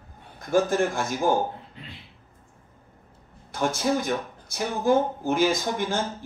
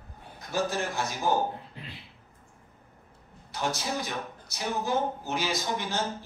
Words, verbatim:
그것들을 가지고 더 채우죠. 채우고 우리의 소비는